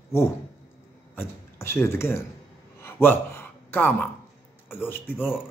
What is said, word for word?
Whoa, I, I say it again. Well, karma. Those people